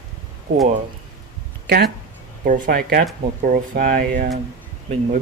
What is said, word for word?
của cát profile cát, một profile mình mới